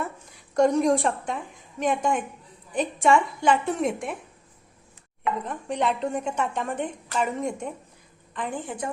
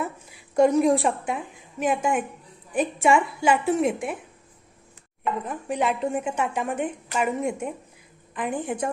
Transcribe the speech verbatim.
करून घेऊ शकता। मी आता एक चार लाटून घेते। हे बघा मी लाटून एका ताटामध्ये काढून घेते आणि ह्याच्या